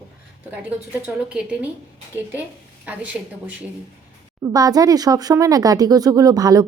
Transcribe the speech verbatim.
তো গাটি কচুটা চলো কেটে নিই, কেটে আগে সেদ্ধ বসিয়ে দিই। বাজারে সবসময় না গাটি কচুগুলো ভালো